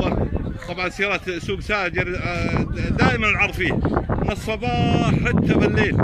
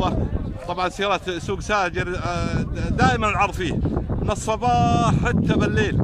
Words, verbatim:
طبعا سيارات سوق ساجر دائما العرض فيه من الصباح حتى بالليل.